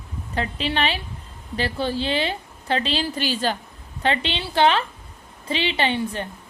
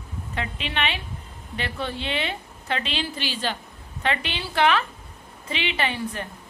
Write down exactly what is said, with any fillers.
thirty nine, देखो ये thirteen three जा थर्टीन का थ्री टाइम्स है,